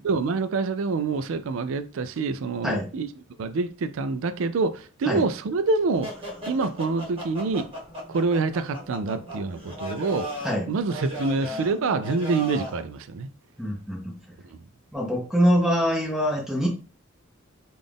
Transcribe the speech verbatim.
でも前の会社でももう成果も上げてたし、そのはい。いい仕事ができてたんだけど、ではい。もそれでも今この時にこれをやりたかったんだっていうようなことをはい。まず説明すれば全然イメージ変わりますよね。うんうんうん。うん。まあ、僕の場合は、えっと、に